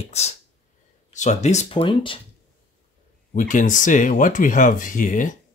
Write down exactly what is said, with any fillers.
x. So at this point, we can say what we have here